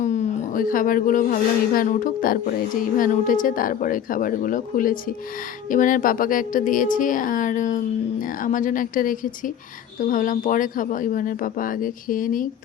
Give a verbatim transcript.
ওই খাবারগুলো ভাবলাম ইভান উঠুক, তারপরে এই যে ইভান উঠেছে, তারপরে খাবারগুলো খুলেছি। ইভানের পাপাকে একটা দিয়েছি আর আমার জন্য একটা রেখেছি, তো ভাবলাম পরে খাবো, ইভানের পাপা আগে খেয়ে নিই।